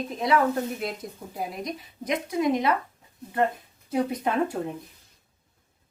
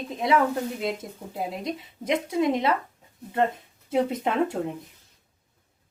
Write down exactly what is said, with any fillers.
ఎలా ఉంటుంది వేర్ చేసుకుంటే అనేది జస్ట్ నేను ఇలా చూపిస్తాను చూడండి.